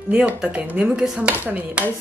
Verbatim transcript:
寝よったけん眠気覚ますためにアイス